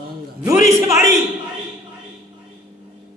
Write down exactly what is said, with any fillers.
दूरी से बारी